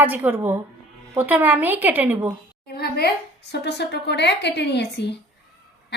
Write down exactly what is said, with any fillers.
ভাজি করব। প্রথমে আমি কেটে নিব। এভাবে ছোট ছোট করে কেটে নিয়েছি।